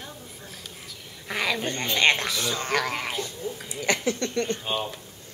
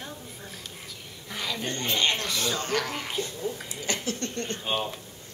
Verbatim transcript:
Hai, mình mẹ nó sợ.